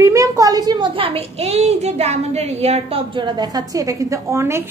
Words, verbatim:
premium কোয়ালিটির মধ্যে আমি এই যে ডায়মন্ডের ইয়ার টপ জোড়া দেখাচ্ছি, এটা কিন্তু অনেক